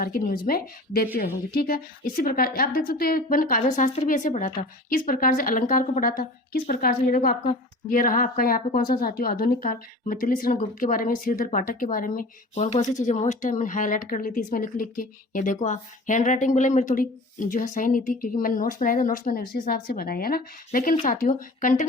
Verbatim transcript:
की न्यूज़ में देती रहूँगी, ठीक है। इसी प्रकार आप देख सकते हैं मैंने काव्य शास्त्र भी ऐसे पढ़ा था, किस प्रकार से अलंकार को पढ़ा था, किस प्रकार से ये देखो आपका ये रहा आपका यहाँ पे कौन सा साथियों आधुनिक काल, मैथिली शरण गुप्त के बारे में, श्रीधर पाठक के बारे में कौन कौन सी चीज़ें मोस्ट है मैंने हाईलाइट कर ली थी इसमें लिख लिख के। ये देखो आप हैंड राइटिंग बोले मेरी थोड़ी जो है सही नहीं थी क्योंकि मैंने नोट्स बनाए थे, नोट्स मैंने उसी हिसाब से बनाए है ना। लेकिन साथियों कंटेंट